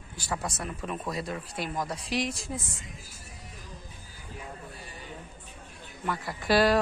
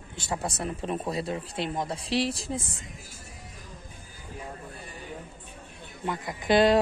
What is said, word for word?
A gente tá passando por um corredor que tem moda fitness. Macacão.